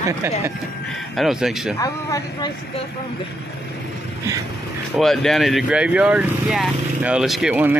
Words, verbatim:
I don't think so. I will ride the race to go from there. What, down at the graveyard? Yeah. No, let's get one there.